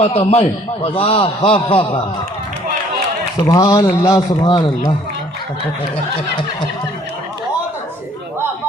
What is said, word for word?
आता मैं। वाह वाह वाह वाह, सुभान अल्लाह सुभान अल्लाह।